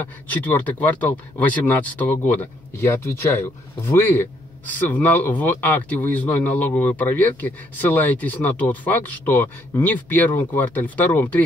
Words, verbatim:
четвертый квартал две тысячи восемнадцатого года. Я отвечаю, вы в, в акте выездной налоговой проверки ссылаетесь на тот факт, что ни в первом квартале, втором, третьем,